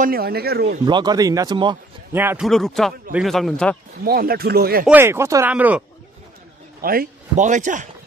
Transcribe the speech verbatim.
भन्ने हैन के रोड ब्लक गर्दै हिँड्दा छु म यहाँ ठुलो रुख छ देख्न सक्नुहुन्छ म भन्दा ठुलो के ओए कस्तो राम्रो है बगैँचा